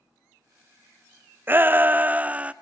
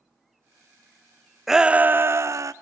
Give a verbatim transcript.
(no speech)